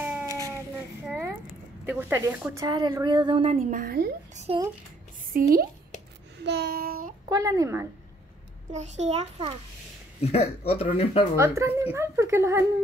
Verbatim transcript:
Eh, no sé. ¿Te gustaría escuchar el ruido de un animal? Sí. ¿Sí? De... ¿Cuál animal? La jirafa. Otro animal. Otro animal, porque los animales...